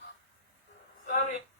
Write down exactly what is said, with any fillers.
Sorry.